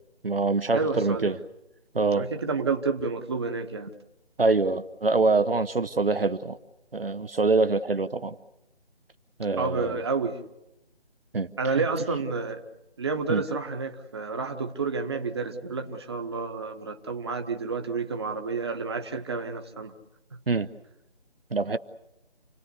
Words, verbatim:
ما مش عارف حلوة اكتر من كده. السعودية. اه. كده كده مجال طبي مطلوب هناك يعني. ايوه، لا هو طبعا شغل السعوديه حلو طبعا. آه، والسعوديه دلوقتي بقت حلوه طبعا. اه اه. قوي. مم. انا ليه اصلا ليا مم. مدرس راح هناك، فراح دكتور جامعي بيدرس، بيقول لك ما شاء الله مرتبه معدي دلوقتي، وريكه عربيه اللي معاه في شركه هنا في سنه. مم. لا،